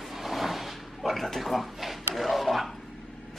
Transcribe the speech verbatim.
Guardate qua, che roba!